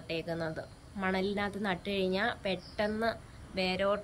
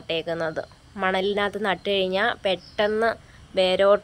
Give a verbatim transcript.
നട്ടേക്കുന്നത്. മണലിനകത്ത് നട്ട് കഴിഞ്ഞാൽ പെട്ടെന്ന് വേരോട്ട്